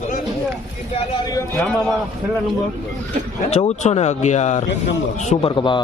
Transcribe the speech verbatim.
ચૌદસો ને અગિયાર સુપર કપાસ.